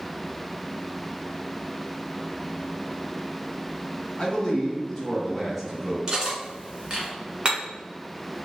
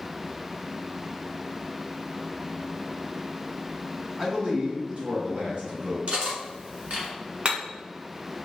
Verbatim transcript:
I believe it's horrible ass to vote.